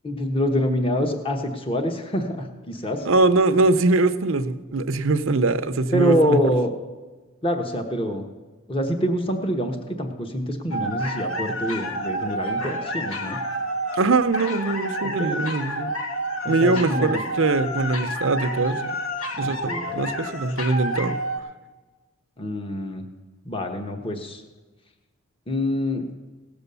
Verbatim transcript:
De los denominados asexuales, quizás. Oh, no, no, sí me gustan los, la- sí me gustan la, o sea, sí me gustan las personas. Pero, claro, o sea, pero, o sea, sí te gustan, pero digamos que tampoco sientes como una necesidad fuerte de, de generar interacciones, ¿no? Ajá, no, no, Ok, siempre, no, o me sea, llevo es mejor como, este, con la amistad y todo eso. Eso es lo- más que eso, lo que he intentado. mm, vale, no, pues, mm,